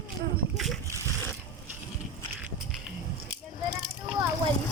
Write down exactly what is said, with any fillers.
Ganda na ito ah.